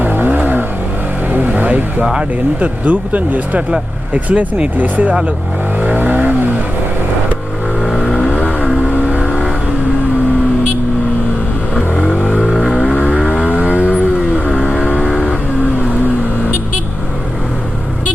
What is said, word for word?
Oh my God, ఎంత దూకుతుంది. Just అట్లా exhalation ఇట్లా ఇస్తే చాలు.